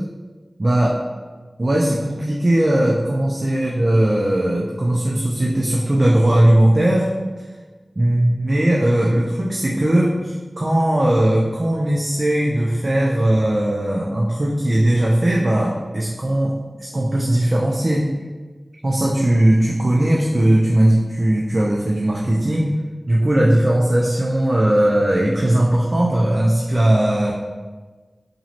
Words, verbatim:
Bah, ouais, c'est compliqué euh, de commencer, euh, de commencer une société surtout d'agroalimentaire. Mais euh, le truc, c'est que quand, euh, quand on essaye de faire euh, un truc qui est déjà fait, bah, est-ce qu'on est-ce qu'on peut se différencier? Je pense que ça, tu, tu connais, parce que tu m'as dit que tu, tu avais fait du marketing. Du coup, la différenciation euh, est très importante, ainsi que la,